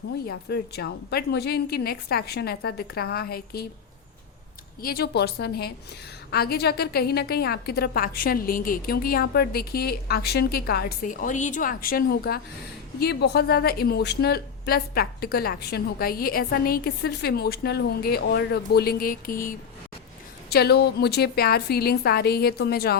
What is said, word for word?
हूँ या फिर जाऊँ। बट मुझे इनकी नेक्स्ट एक्शन ऐसा दिख रहा है कि ये जो पर्सन है आगे जाकर कहीं ना कहीं आपकी तरफ एक्शन लेंगे, क्योंकि यहाँ पर देखिए एक्शन के कार्ड से, और ये जो एक्शन होगा ये बहुत ज़्यादा इमोशनल प्लस प्रैक्टिकल एक्शन होगा। ये ऐसा नहीं कि सिर्फ इमोशनल होंगे और बोलेंगे कि चलो मुझे प्यार फीलिंग्स आ रही है तो मैं जाऊँ